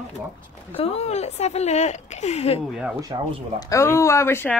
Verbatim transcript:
Locked. Oh, let's have a look. Oh yeah, I wish ours were that. Oh, I wish I